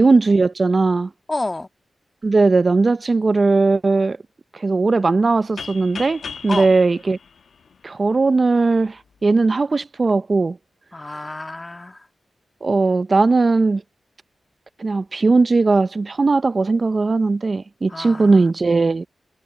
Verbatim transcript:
미혼주의였잖아. 어, 근데 내 남자친구를 계속 오래 만나왔었었는데, 어. 근데 이게 결혼을 얘는 하고 싶어 하고, 아, 어, 나는 그냥 비혼주의가 좀 편하다고 생각을 하는데, 이 친구는 아, 이제